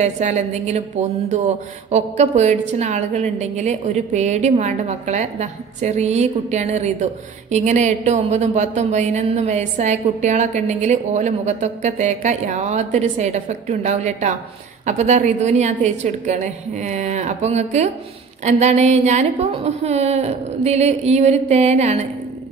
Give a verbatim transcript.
വെച്ചാൽ എന്തെങ്കിലും പൊന്തുവോ ഒക്കെ പേടിച്ചുന്ന ആളുകളുണ്ടെങ്കിൽ ഒരു പേടിയും വേണ്ട മക്കളെ. ചെറിയ കുട്ടിയാണ് റിതു. ഇങ്ങനെ എട്ടും ഒമ്പതും പത്തും പതിനൊന്നും വയസ്സായ കുട്ടികളൊക്കെ ഉണ്ടെങ്കിൽ ഓല മുഖത്തൊക്കെ തേക്കാൻ യാതൊരു സൈഡ് എഫക്റ്റും ഉണ്ടാവില്ല കേട്ടോ. അപ്പോൾ ഇതാ റിതുവിന് ഞാൻ തേച്ച് കൊടുക്കുകയാണ്. അപ്പോൾ നിങ്ങൾക്ക് എന്താണ് ഞാനിപ്പോൾ ഇതിൽ ഈ ഒരു തേനാണ്